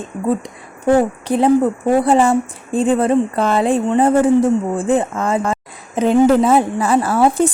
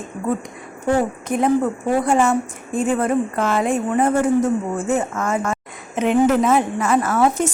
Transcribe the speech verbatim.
Good, போ, கிளம்பு, போகலாம். இருவரும் காலை உணவருந்தும் போது ரெண்டு நாள் நான் ஆபீஸ்